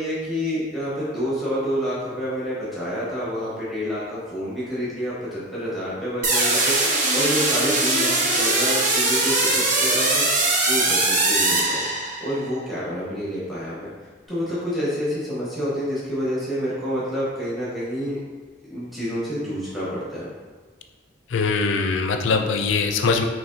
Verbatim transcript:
ये कि यहाँ पे दो सवा दो लाख रुपए मैंने बचाया था, वहाँ पे डेढ़ लाख का फ़ोन भी खरीद लिया, पचहत्तर हज़ार रुपए बच गए मेरे और वो साढ़े तीन लाख रुपए का मुझे जो बचत कर रहा था, वो बचत भी नहीं हो पाई और वो कैमरा भी नहीं ले पाया मैं। तो मतलब कुछ ऐसी-ऐसी समस्या होती है जिसकी वज़ह से मेरे को मतलब कहीं न कहीं इन चीज़ों से जूझना पड़ता है। हुँ, मतलब ये समझ